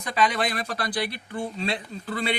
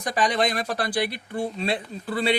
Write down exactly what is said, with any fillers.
सबसे पहले भाई हमें पता होना चाहिए कि ट्रू ट्रू मेरी